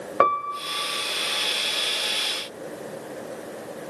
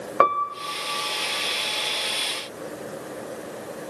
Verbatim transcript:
(no speech)